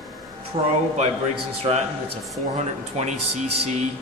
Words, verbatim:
Pro by Briggs and Stratton. It's a four hundred twenty c c